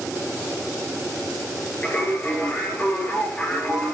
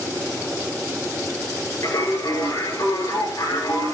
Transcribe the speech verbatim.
(no speech)